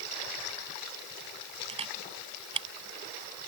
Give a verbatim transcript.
(no speech)